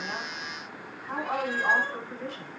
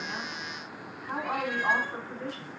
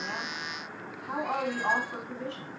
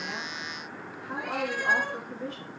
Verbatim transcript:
How are we all so positioned?